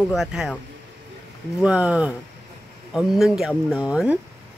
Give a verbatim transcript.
것 같아요. 우와, 없는 게 없는